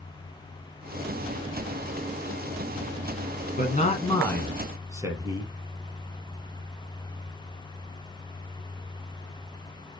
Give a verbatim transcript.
"But not mine," said he.